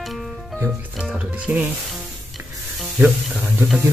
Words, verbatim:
Yuk kita taruh di sini. Yuk kita lanjut lagi.